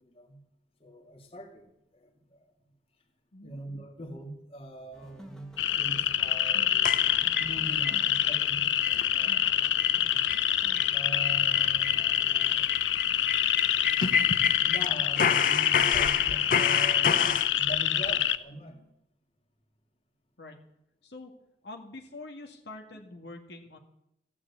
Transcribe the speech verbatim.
You know, so I started, and uh, you know, lo and behold, um, things are moving on, starting to move on. Uh, Now I'm able to start get uh, better jobs online. Right. So, um, before you started working on